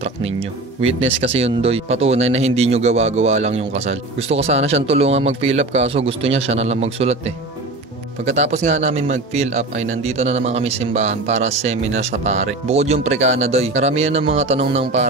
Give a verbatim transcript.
truck ninyo. Witness kasi yun, Doy. Patunay na hindi nyo gawa-gawa lang yung kasal. Gusto ko sana siyang tulungan mag-fill up kaso gusto niya siya na lang magsulat eh. Pagkatapos nga namin mag-fill up ay nandito na naman kami simbahan para seminar sa pare. Bukod yung prekana, Doy. Karamihan ng mga tanong ng pare